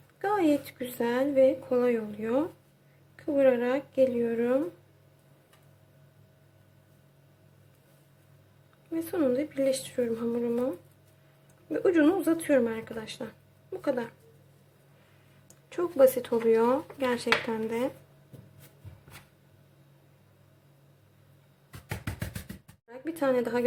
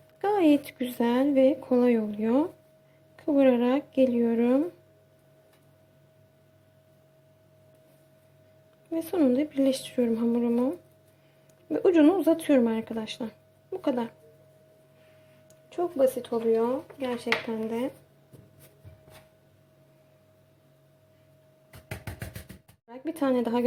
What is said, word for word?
Gayet güzel ve kolay oluyor. Kıvırarak geliyorum. Ve sonunda birleştiriyorum hamurumu. Ve ucunu uzatıyorum arkadaşlar. Bu kadar. Çok basit oluyor. Gerçekten de. Bir tane daha